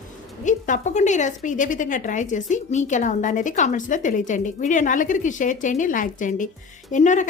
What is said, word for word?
తప్పకుండా ఈ రెసిపీ ఇదే విధంగా ట్రై చేసి మీకు ఎలా ఉందనేది కామెంట్స్లో తెలియచేయండి. వీడియో నలుగురికి షేర్ చేయండి, లైక్ చేయండి. ఎన్నో రకాల